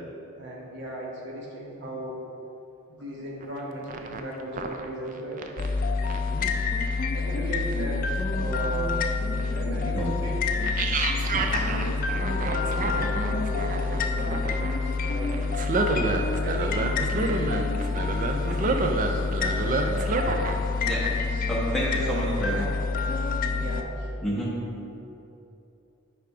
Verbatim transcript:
And yeah, it's very strange how these environments interact with your bodies as well. And the reason that uh, that you know they Slenderlands, Slenderlands, Slenderlands, Slenderlands, Slenderlands, Slenderlands, Slenderlands. Yeah, so thank you so much for that. yeah. Mm-hmm.